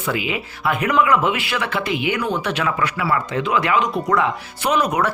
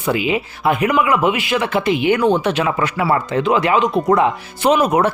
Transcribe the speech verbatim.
ಸರಿ ಆ ಹೆಣ್ಮಗಳ ಭವಿಷ್ಯದ ಕತೆ ಏನು ಅಂತ ಜನ ಪ್ರಶ್ನೆ ಮಾಡ್ತಾ ಇದ್ರು. ಅದು ಯಾವುದಕ್ಕೂ ಕೂಡ ಸೋನು ಗೌಡ